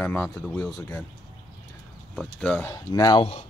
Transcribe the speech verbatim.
I mounted the wheels again. But uh, now